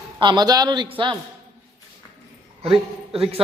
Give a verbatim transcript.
આમાં જવાનું રિક્ષા રિક્ષા